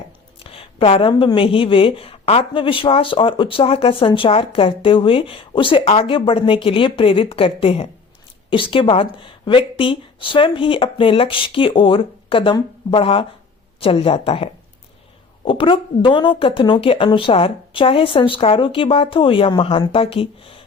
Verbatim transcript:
प्रारंभ में ही वे आत्मविश्वास और उत्साह का संचार करते हुए उसे आगे बढ़ने के लिए प्रेरित करते हैं। इसके बाद व्यक्ति स्वयं ही अपने लक्ष्य की ओर कदम बढ़ा चल जाता है। उपरोक्त दोनों कथनों के अनुसार चाहे संस्कारों की बात हो या महानता की,